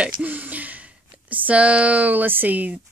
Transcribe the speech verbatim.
So, let's see.